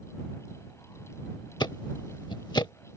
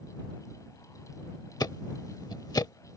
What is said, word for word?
(no speech)